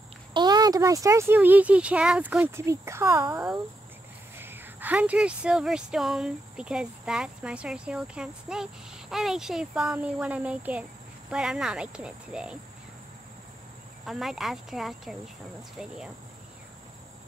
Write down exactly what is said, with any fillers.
And my Starseal YouTube channel is going to be called Hunter Silverstone, because that's my Starseal account's name. And make sure you follow me when I make it, but I'm not making it today. I might ask her after we film this video.